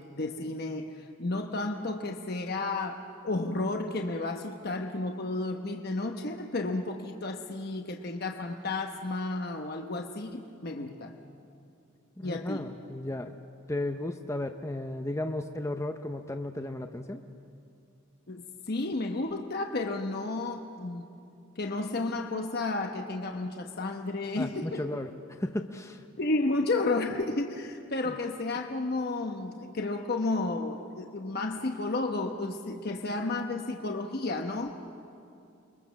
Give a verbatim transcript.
de cine, no tanto que sea horror que me va a asustar, que no puedo dormir de noche, pero un poquito así, que tenga fantasma o algo así, me gusta. ¿Y a ti? Ajá, ya. ¿Te gusta ver, eh, digamos, el horror como tal no te llama la atención? Sí, me gusta, pero no, que no sea una cosa que tenga mucha Ah, mucho sangre. gore. Sí, mucho horror, pero que sea como, creo como más psicólogo, que sea más de psicología, ¿no?